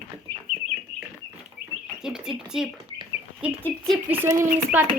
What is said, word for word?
Тіп-тіп-тіп. Тіп-тіп-тіп, ви сьогодні мені спати